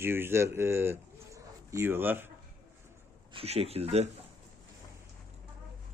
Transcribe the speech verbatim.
Cevizler e, yiyorlar. Şu şekilde.